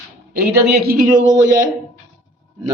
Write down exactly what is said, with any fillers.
এইটা দিয়ে কি কি যৌগ বোঝায়?